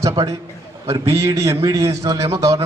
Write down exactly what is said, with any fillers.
కష్టపడి మరి BEd MEd చేసిన వాళ్ళు ఏమో గవర్నమెంట్